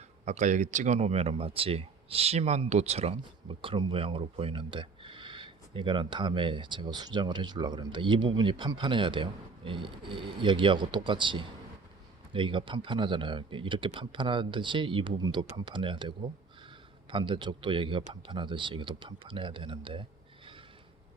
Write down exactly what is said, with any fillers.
아까 여기 찍어 놓으면 마치 심한도처럼 뭐 그런 모양으로 보이는데, 이거는 다음에 제가 수정을 해 주려고 합니다. 이 부분이 판판해야 돼요. 이, 이, 여기하고 똑같이 여기가 판판하잖아요. 이렇게 판판하듯이 이 부분도 판판해야 되고, 반대쪽도 여기가 판판하듯이 여기도 판판해야 되는데,